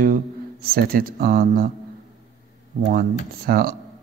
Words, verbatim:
to set it on one